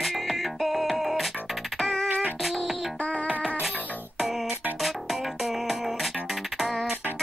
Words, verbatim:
(no speech)